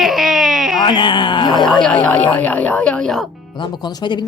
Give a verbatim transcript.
Ana. Ya ya ya ya ya ya ya ya. Ulan bu konuşmayı da bilmiyor.